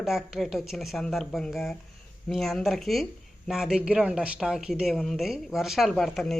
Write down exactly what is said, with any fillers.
Doctorate వచ్చిన సందర్భంగా మీ అందరికీ నా దగ్గర ఉన్న స్టాక్ ఇదే ఉంది. వర్షాలు పడుతున్నాయి